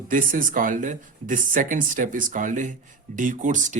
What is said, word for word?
This is called, this second step is called decode stage.